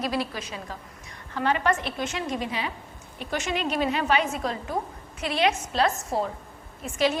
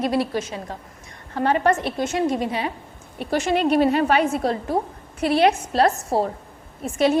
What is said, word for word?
Given equation का। हमारे पास equation given है, इक्वेशन एक गिवन है y is equal to three x plus four. इसके लिए